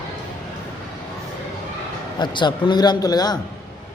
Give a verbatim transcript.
अच्छा पूर्णिग्राम तो लगा।